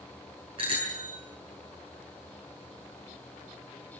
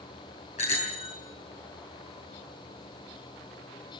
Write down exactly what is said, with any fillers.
(no speech)